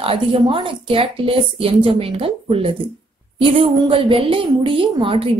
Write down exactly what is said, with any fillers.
அதிகமான கேட்டலேஸ் என்சைம்கள் உள்ளது. இது உங்கள் வெள்ளை முடியை மாற்றி